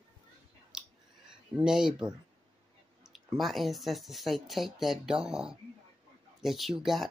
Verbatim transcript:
Neighbor, my ancestors say, take that doll that you got